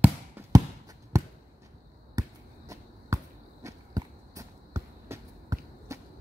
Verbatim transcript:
(no speech)